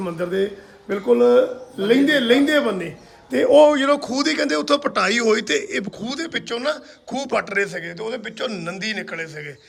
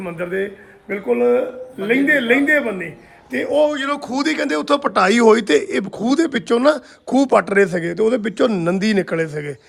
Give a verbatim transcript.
ਮੰਦਿਰ ਦੇ ਬਿਲਕੁਲ ਲਹਿੰਦੇ ਲਹਿੰਦੇ ਬੰਨੇ ਤੇ ਉਹ ਜਦੋਂ ਖੂਹ ਦੀ ਕਹਿੰਦੇ ਉੱਥੋਂ ਪਟਾਈ ਹੋਈ ਤੇ ਇਹ ਖੂਹ ਦੇ ਵਿੱਚੋਂ ਨਾ ਖੂਹ ਪੱਟ ਰਹੇ ਸੀਗੇ ਤੇ ਉਹਦੇ ਵਿੱਚੋਂ ਨੰਦੀ ਨਿਕਲੇ ਸੀਗੇ।